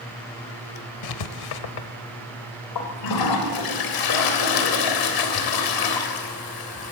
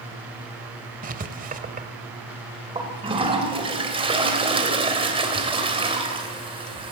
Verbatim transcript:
(no speech)